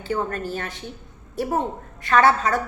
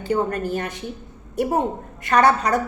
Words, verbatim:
কেউ আমরা নিয়ে আসি এবং সারা ভারত